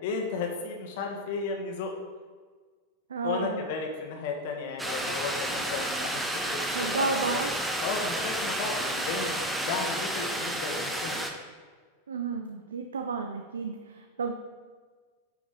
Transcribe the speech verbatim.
إيه أنت هتسيب مش عارف إيه يا ابني زُق. وأنا آه. كذلك في الناحية التانية يعني بتشجّعوا بعض؟ آه بنشجّع بعض دايمًا الدعم بيفرق جدًا. اهم، أكيد طبعًا أكيد. طب